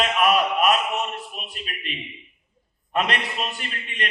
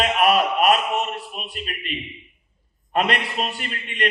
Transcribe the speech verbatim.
R, R for responsibility. हमें responsibility